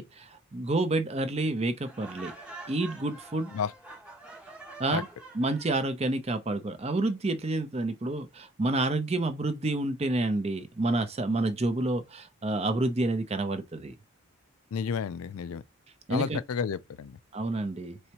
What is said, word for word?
Go bed early, wake up early. Eat good food. అబ్బా! ఆ! Correct. మంచి ఆరోగ్యాన్ని కాపాడుకోవాలి. అభివృద్ధి ఎట్లా చెందుతదండి? ఇప్పుడు మన ఆరోగ్యం అభివృద్ధి ఉంటేనే అండి మన స మన జోబులో ఆహ్, అభివృద్ధి అనేది కనబడతది. నిజమే అండి. నిజమే. చాలా ఎందుక చక్కగా చెప్పారండి. అవునండి.